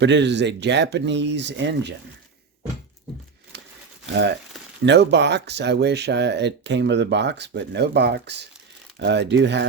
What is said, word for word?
but it is a Japanese engine. Uh, no box. I wish I, it came with a box, but no box. I uh, do have